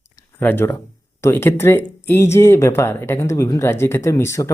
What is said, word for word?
রাজ্যরা। তো এক্ষেত্রে এই যে ব্যাপার, এটা কিন্তু বিভিন্ন রাজ্যের ক্ষেত্রে মিশ্র একটা